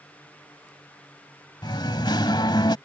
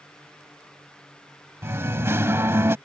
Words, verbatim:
(no speech)